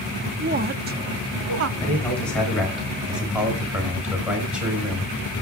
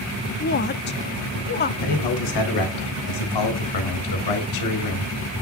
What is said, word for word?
What? What? I didn't know it was head erect as he followed the colonel to a bright, cheery room.